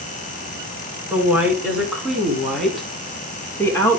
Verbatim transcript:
The white is a creamy white. The out